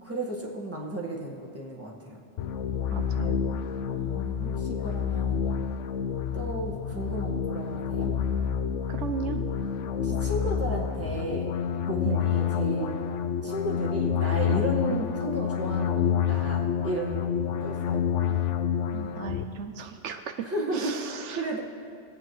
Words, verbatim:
그래서 조금 망설이게 되는 것도 있는 것 같아요. 맞아요. 혹시 그러면 또 궁금한 거 물어봐도 돼요? 그럼요. 혹시 친구들한테 본인이 이제 친구들이 나의 이런 성격을 좋아하는 거 있다 이런 거 있어요? 나의 이런 성격을 그래도